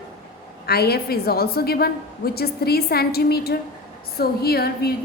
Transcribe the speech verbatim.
I F is also given, which is three centimeter. So here we